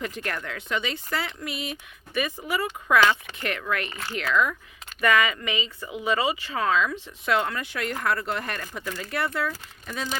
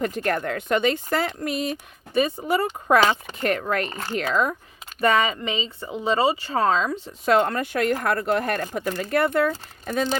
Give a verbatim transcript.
put together. So they sent me this little craft kit right here that makes little charms. So I'm going to show you how to go ahead and put them together. And then let